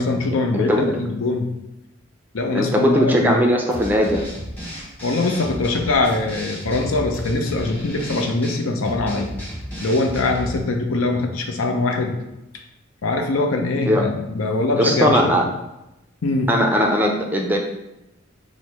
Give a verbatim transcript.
مثلا شوطه من بعيد كده كانت جول. لا انت مناسبه كنت جدا. بتشجع مين يا اسطى في النادي؟ والله بص انا كنت بشجع آه، فرنسا، بس كان نفسي الارجنتين تكسب عشان ميسي كان صعبان عليا. اللي هو انت قاعد مسيرتك دي كلها وما خدتش كاس عالم واحد، فعارف اللي هو كان ايه، يا ب- والله يا اسطى بشجع مين. انا مم. انا انا انا اتضايقت